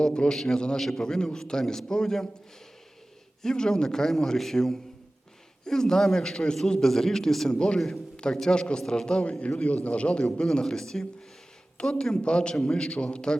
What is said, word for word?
прощення за наші провини у тайні сповіді і вже уникаємо гріхів. І знаємо, якщо Ісус, безгрішний Син Божий, так тяжко страждав, і люди його зневажали і вбили на хресті, то тим паче ми, що так